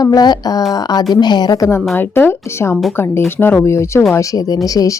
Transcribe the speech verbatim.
നമ്മൾ ആദ്യം ഹെയറൊക്കെ നന്നായിട്ട് ഷാമ്പൂ കണ്ടീഷണർ ഉപയോഗിച്ച് വാഷ് ചെയ്തതിന് ശേഷം